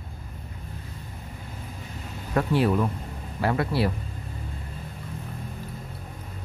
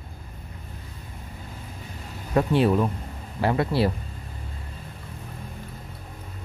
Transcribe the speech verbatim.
Rất nhiều luôn, bám rất nhiều.